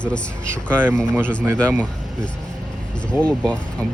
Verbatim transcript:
Зараз шукаємо, може знайдемо десь з голуба або